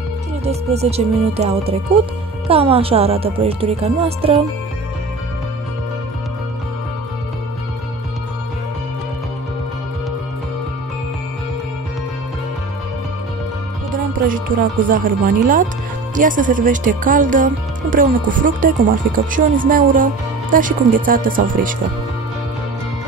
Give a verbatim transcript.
Cele doisprezece minute au trecut, cam așa arată prăjiturica noastră. Pudrăm prăjitura cu zahăr vanilat, ea se servește caldă, împreună cu fructe, cum ar fi căpșuni, zmeură, dar și cu înghețată sau frișcă.